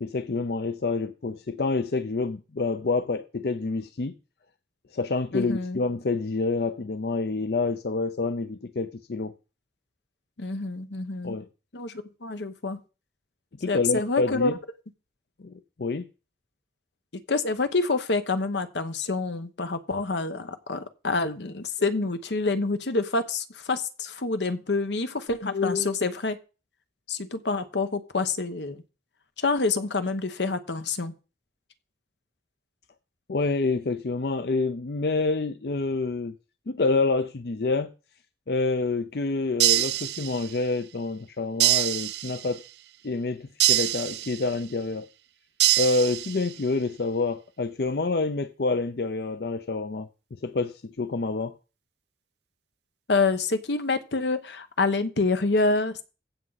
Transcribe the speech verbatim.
Je sais que je vais manger ça, je po c'est quand je sais que je veux b heu, boire peut peut-être du whisky, sachant que le whisky Mmh va me faire digérer rapidement et là, ça va ça va m'éviter quelques kilos. Mmh mh. Mmh. Oui. Non, je vois, je vois. Tout à C'est c'est l'heure, tu vrai as que dit oui? et que c'est vrai qu'il faut faire quand même attention par rapport à à à mmh, cette nourriture, les nourritures de fast fast-food un peu, oui, il faut faire attention, c'est vrai. Surtout par rapport au poids, c'est tu as raison quand même de faire attention. Ouais, effectivement et mais heu, tout à l'heure là, tu disais, heu, que, heu, lorsque tu mangeais ton ton shawarma, heu, tu n'as pas aimé tout ce qui était à qui était à l'intérieur. Heu, je suis bien curieux de savoir, actuellement là, ils mettent quoi à l'intérieur dans le shawarma? Je sais pas si c'est toujours comme avant? Heu, ce qu'ils mettent, heu, à l'intérieur